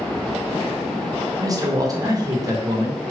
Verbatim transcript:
Mister Walton, I hate that woman.